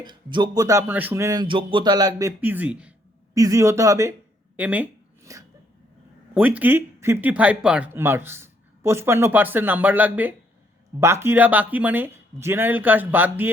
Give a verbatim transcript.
যোগ্যতা আপনারা শুনে নেন, যোগ্যতা লাগবে পিজি, পিজি হতে হবে এম এ উইথ কি ফিফটি ফাইভ মার্কস, পঁচপান্ন পার্সেন্ট নাম্বার লাগবে। বাকিরা, বাকি মানে জেনারেল কাস্ট বাদ দিয়ে